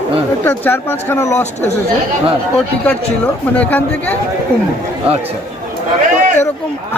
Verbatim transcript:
একটা চার পাঁচখানা লস্ট এসেছে, ওর টিকিট ছিল মানে এখান থেকে কুম্ভ। আচ্ছা, এরকম